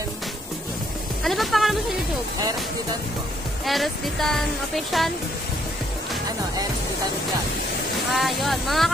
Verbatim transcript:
Ano ba pangalan mo sa YouTube? Eros Ditan po. Eros Ditan Official? Ano, Eros Ditan Vlog. Ah, yun. Mga